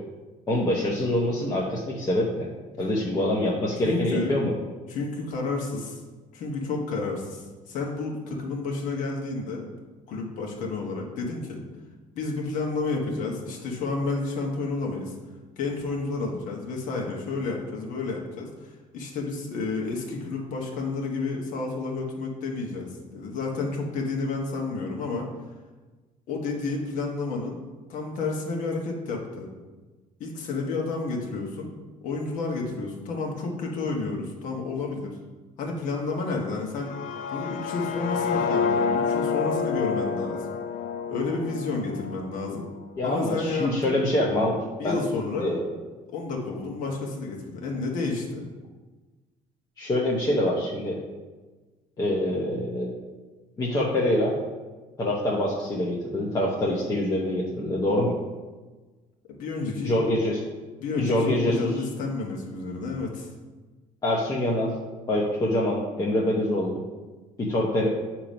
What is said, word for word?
Onun başarısız olmasının arkasındaki sebep ne? Kardeşim bu adam yapması gerekeni çünkü, yapıyor mu? Çünkü kararsız. Çünkü çok kararsız. Sen bu takımın başına geldiğinde kulüp başkanı olarak dedin ki biz bir planlama yapacağız. İşte şu an belki şampiyon olamayız. Genç oyuncular alacağız vesaire. Şöyle yapacağız, böyle yapacağız. İşte biz e, eski kulüp başkanları gibi sağa sola götürmek demeyeceğiz. Zaten çok dediğini ben sanmıyorum ama o dediği planlamanın tam tersine bir hareket yaptı. İlk sene bir adam getiriyorsun, oyuncular getiriyorsun. Tamam çok kötü oynuyoruz, tamam olabilir. Hani planlama nerede? Hani sen bunu üç yıl sonrasını planlaman, üç yıl sonrasını görmen lazım. Öyle bir vizyon getirmen lazım. Ya ama sen şimdi yani, şöyle bir şey yapma. Bir ben, yıl sonra e, onu da buldun, başkasını getirdin. Yani ne değişti? Şöyle bir şey de var şimdi. Ee, Vitor Pereira taraftar baskısıyla getirdi. Taraftar isteği üzerine getirdi. Doğru mu? Bir önceki Jorge Jesus. Bir önceki Jorge Jesus istenmemesi üzerine evet. Ersun Yanal, Aykut Kocaman, Emre Belezoğlu, Vitor Pereira